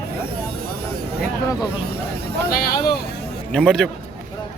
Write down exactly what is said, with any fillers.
Number చెప్పు.